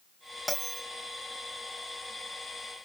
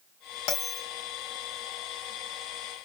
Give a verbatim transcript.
(no speech)